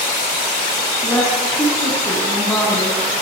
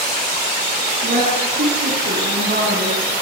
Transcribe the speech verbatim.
Let's keep it moving.